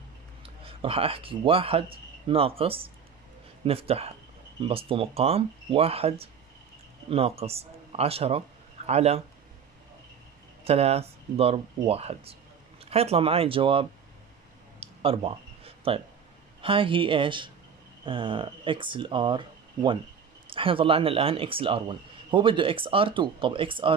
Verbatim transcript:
راح احكي واحد ناقص، نفتح بسط مقام، واحد ناقص عشرة على ثلاث ضرب واحد، حيطلع معي الجواب أربعة. طيب هاي هي ايش؟ آه اكس الار واحد. احنا طلعنا الان اكس الار واحد، هو بده اكس ار اثنين. طب اكس ار